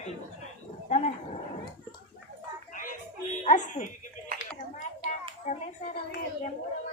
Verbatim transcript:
તમે અસ્તુ